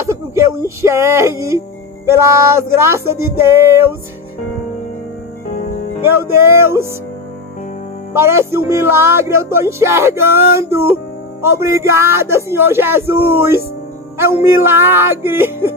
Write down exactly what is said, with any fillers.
com que eu enxergue pelas graças de Deus. Meu Deus, parece um milagre, eu estou enxergando. Obrigada, Senhor Jesus. É um milagre.